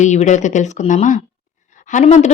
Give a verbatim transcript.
ఈ వీడియోతో తెలుసుకుందామా? హనుమంతుడు